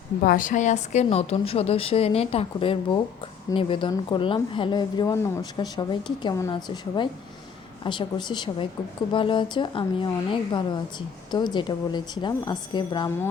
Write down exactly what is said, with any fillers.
বাসায় আজকে নতুন সদস্য এনে ঠাকুরের ভোগ নিবেদন করলাম। হ্যালো এভরিওয়ান, নমস্কার সবাইকে। কেমন আছো সবাই? আশা করছি সবাই খুব খুব ভালো আছো, আমিও অনেক ভালো আছি। তো যেটা বলেছিলাম, আজকে ব্রাহ্মণ